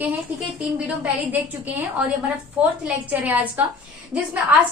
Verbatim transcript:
हैं, ठीक है। तीन वीडियो पहले देख चुके हैं और ये हमारा फोर्थ लेक्चर है आज का, जिसमें आज